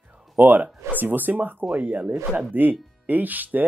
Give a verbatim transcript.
Ora, se você marcou aí a letra D, externo,